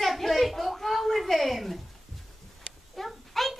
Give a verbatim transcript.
Play football with him.